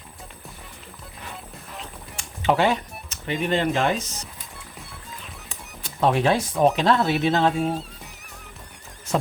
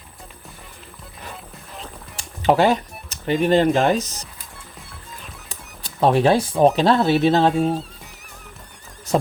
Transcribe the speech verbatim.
Okay, ready na yan guys. Okay guys, okay na, ready na natin